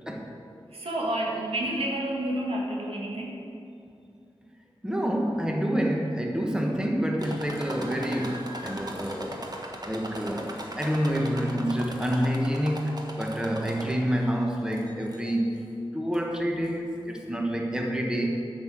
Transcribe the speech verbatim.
So, uh, many people don't, you don't have to do anything. No, I do any, I do something, but it's like a very kind of uh, like uh, I don't know if you would consider it unhygienic, but uh, I clean my house like every two or three days. It's not like every day.